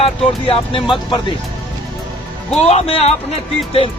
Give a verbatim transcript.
तोड़ दिया आपने मध्य प्रदेश। गोवा में आपने तीन